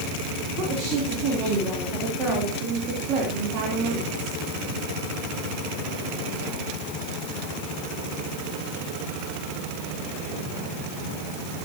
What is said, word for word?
Put the sheet in anyway for the girl so you could flirt in five minutes.